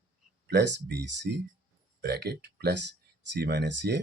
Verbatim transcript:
plus B C bracket plus C minus A